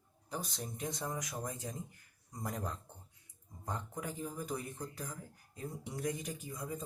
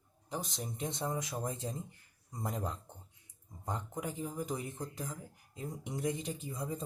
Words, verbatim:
দেখো, সেন্টেন্স আমরা সবাই জানি মানে বাক্য। বাক্যটা কীভাবে তৈরি করতে হবে এবং ইংরেজিটা কীভাবে